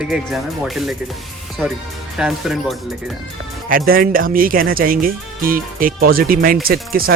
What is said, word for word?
Exam है, bottle लेके जाना, सॉरी ट्रांसपेरेंट बॉटल लेके जाना। एट द एंड हम यही कहना चाहेंगे कि एक पॉजिटिव माइंडसेट के साथ